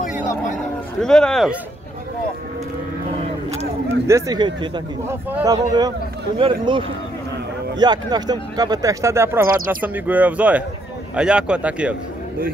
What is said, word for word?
Primeira Elvis. Desse jeitinho, tá aqui. Tá bom mesmo? Primeiro de luxo. E aqui nós estamos com o cabo testado e aprovado, nosso amigo Elvis, olha. Olha a conta aqui, Elvis.